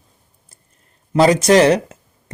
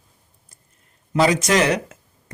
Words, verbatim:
മറിച്ച്